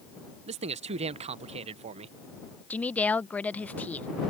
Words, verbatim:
This thing is too damn complicated for me. Jimmy Dale gritted his teeth.